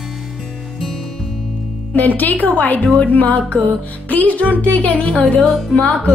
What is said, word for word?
Then take a whiteboard marker. Please don't take any other marker.